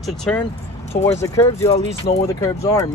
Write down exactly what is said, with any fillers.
to turn towards the curbs, you'll at least know where the curbs are.